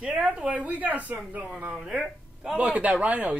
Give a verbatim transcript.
Get out the way. We got something going on there. Come Look on. at that rhino.